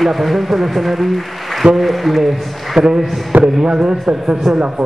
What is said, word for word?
La presencia en l'escenari de les tres premiades per fer-se la foto.